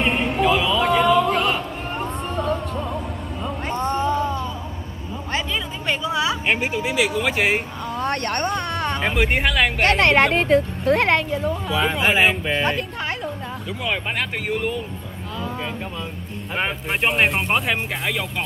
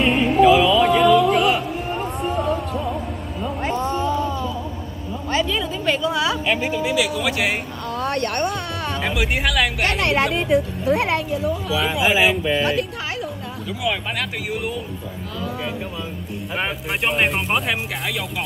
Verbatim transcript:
Trời ơi, dễ thương chưa? Ủa, em viết được tiếng Việt luôn hả? Em biết được tiếng Việt luôn á chị. Ờ, giỏi quá ha. Em mười tiếng Thái Lan về. Cái này là đi từ từ Thái Lan về luôn hả? Wow, Thái Lan về. Có tiếng Thái luôn nè. Đúng rồi, bánh áp cho vui luôn. Ok, cảm ơn. Mà, mà trong này còn có thêm cả dầu cọ.